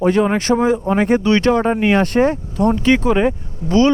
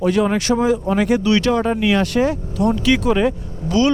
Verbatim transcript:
ওই যে অনেক সময় অনেকে দুইটা অর্ডার নিয়ে আসে, তখন কি করে ভুল